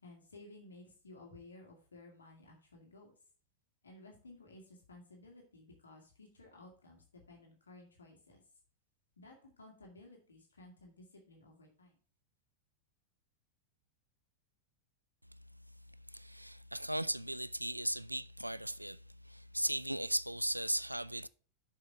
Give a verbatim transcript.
And saving makes you aware of where money actually goes. Investing creates responsibility because future outcomes depend on current choices. That accountability strengthens discipline over time. Accountability is a big part of it. Saving exposes habit